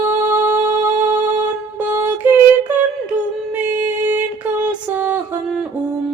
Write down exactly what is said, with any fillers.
bagikan demi kalsahan um